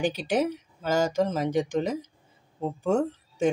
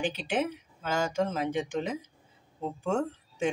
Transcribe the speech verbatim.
வதக்கிட்டு மிளகாத்தூள், மஞ்சத்தூள், உப்பு,